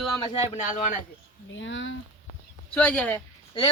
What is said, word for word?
આમાં સાહેબ ને હાલવાના છે શું છે